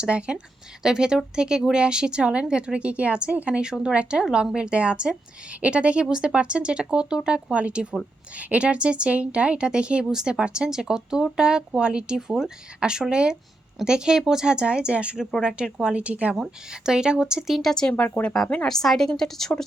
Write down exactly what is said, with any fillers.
দেখেন। তো ভেতর থেকে ঘুরে আসি, চলেন ভেতরে কি কি আছে। এখানে সুন্দর একটা লং বেল্ট দেওয়া আছে, এটা দেখে বুঝতে পারছেন যে এটা কতটা কোয়ালিটিফুল। এটার যে চেইনটা, এটা দেখেই বুঝতে পারছেন যে কতটা কোয়ালিটিফুল। আসলে দেখেই বোঝা যায় যে আসলে প্রোডাক্টের কোয়ালিটি কেমন। তো এটা হচ্ছে তিনটা চেম্বার করে পাবেন, আর সাইডে কিন্তু একটা ছোট